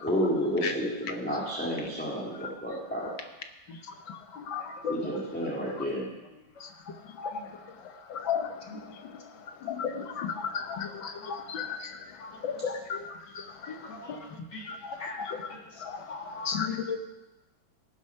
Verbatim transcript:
Glory worship and not saying something that's like how we can feel it right there.